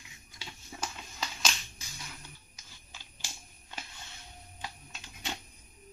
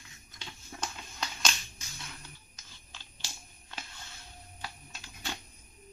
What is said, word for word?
(no speech)